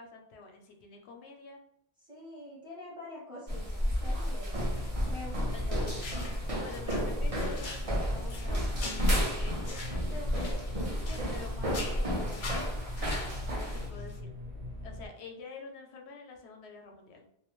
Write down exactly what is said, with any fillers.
Bastante buena. Sí, tiene comedia. Sí, tiene varias cosas. Me gusta. O sea, ella era una enfermera en la Segunda Guerra Mundial.